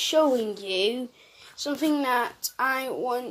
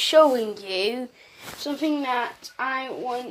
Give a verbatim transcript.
showing you something that I want